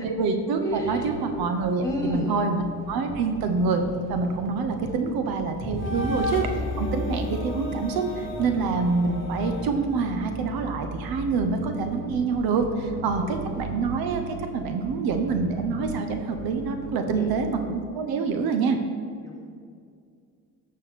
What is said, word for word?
Vậy thì trước là nói trước mặt mọi người vậy thì mình Ừm. thôi mình nói riêng từng người và mình cũng nói là cái tính của ba là theo cái hướng logic, còn tính mẹ thì theo hướng cảm xúc, nên là mình phải trung hòa hai cái đó lại thì hai người mới có thể lắng nghe nhau được. Ờ, cái cách bạn nói á, cái cách mà bạn hướng dẫn mình để nói sao cho nó hợp lý nó rất là tinh Ừm. tế mà cũng khéo léo dữ rồi nha. Đúng.